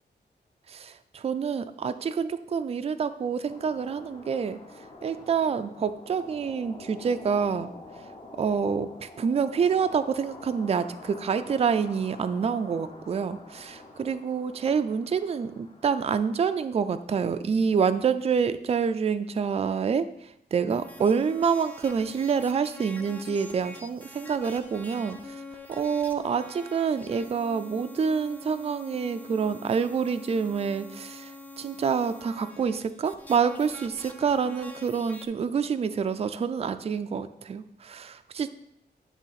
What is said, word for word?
저는 아직은 조금 이르다고 생각을 하는 게, 일단 법적인 규제가 어 피 분명 필요하다고 생각하는데 아직 그 가이드라인이 안 나온 것 같고요. 그리고 제일 문제는 일단 안전인 것 같아요. 이 완전주의 자율주행차에 내가 얼마만큼의 신뢰를 할 수 있는지에 대한 성 생각을 해 보면, 어 아직은 얘가 모든 상황의 그런 알고리즘을 '진짜 다 갖고 있을까? 막을 수 있을까?'라는 그런 좀 의구심이 들어서 저는 아직인 것 같아요. 혹시